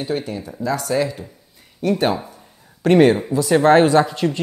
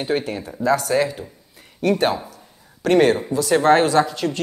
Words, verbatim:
cento e oitenta. Dá certo? Então, primeiro, você vai usar que tipo de